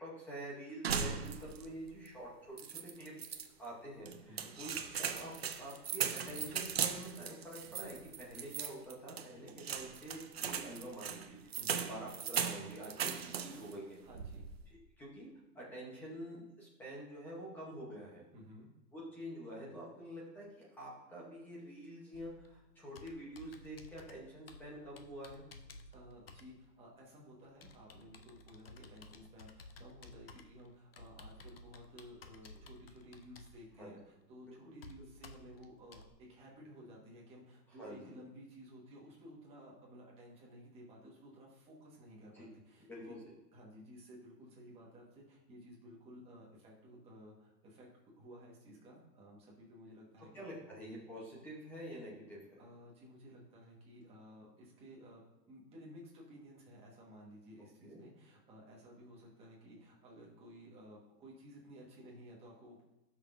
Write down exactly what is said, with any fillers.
Shorts है, reel है, इन सब में ये जो शॉर्ट छोटे छोटे क्लिप्स आते हैं उनका आप, आपके अटेंशन स्पैन में टाइम फर्क पड़ा है कि पहले क्या होता था, पहले के टाइम पे एल्बम आती थी बारह पंद्रह होगी, आज हो गई है। हाँ जी, क्योंकि अटेंशन स्पैन जो है वो कम हो गया है, वो चेंज हुआ है। तो आपको नहीं लगता है कि आपका भी ये रील्स या छोटी वीडियोस देख के अटेंशन स्पैन कम हुआ है? जी ऐसा होता है, आपने जो बोला कि अटेंशन स्पैन कम होता है क्योंकि हम आजकल बहुत छोटी छोटी रील्स देखते हैं, तो छोटी रील्स से हमें वो एक हैबिट हो जाती है कि हम जो एक लंबी चीज़ होती है उस पर उतना मतलब अटेंशन नहीं दे पाते, उस पर उतना फोकस नहीं कर पाते। बिल्कुल तो सही। हाँ जी, जी इससे बिल्कुल सही बात है आपसे, ये चीज़ बिल्कुल इफेक्ट इफेक्ट हुआ है इस चीज़ का हम सभी पे, मुझे लगता तो है क्या कि लगता है ये पॉजिटिव है या नेगेटिव है? अ, जी मुझे लगता है कि अ, इसके अ, मेरे मिक्स्ड ओपिनियंस हैं, ऐसा मान लीजिए इस चीज़ ओके। में। अ, ऐसा भी हो सकता है कि अगर कोई अ, कोई चीज़ इतनी अच्छी नहीं है तो आपको